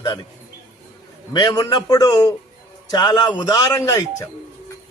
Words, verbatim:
దానికి మేమున్నప్పుడు చాలా ఉదారంగా ఇచ్చాం.